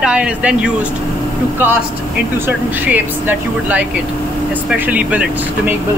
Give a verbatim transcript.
Iron is then used to cast into certain shapes that you would like it, especially billets, to make billets.